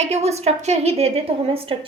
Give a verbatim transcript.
कि वो स्ट्रक्चर ही दे दे तो हमें स्ट्रक्चर